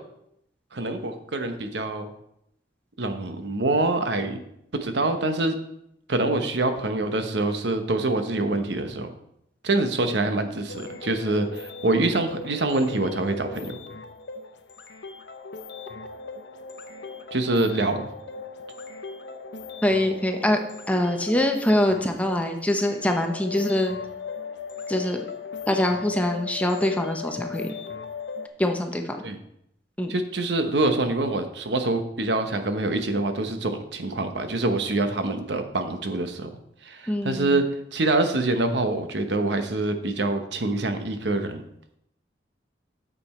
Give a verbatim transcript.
可能我个人比较冷漠，哎，不知道，但是可能我需要朋友的时候是都是我自己有问题的时候。这样子说起来还蛮自私的，就是我遇上遇上问题我才会找朋友，就是聊。可以可以，呃呃，其实朋友讲到来就是讲难听，就是就是大家互相需要对方的时候才会用上对方。对，嗯，就就是如果说你问我什么时候比较想跟朋友一起的话，都是这种情况吧，就是我需要他们的帮助的时候。但嗯，是其他的时间的话，我觉得我还是比较倾向一个人。